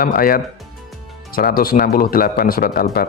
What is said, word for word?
ayat seratus enam puluh delapan surat Al-Baqarah.